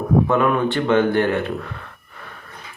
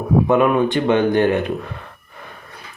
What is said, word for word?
పొలం నుంచి బయలుదేరారు.